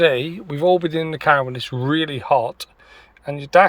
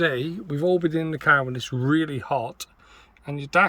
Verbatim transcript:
We've all been in the car when it's really hot and your dash